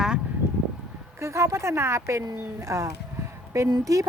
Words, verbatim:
คือเขาพัฒนาเป็นเอ่อเป็นที่